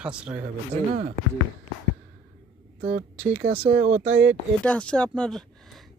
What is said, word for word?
সাশ্রয় হবে, তাই না? তো ঠিক আছে, ও তাই এটা হচ্ছে আপনার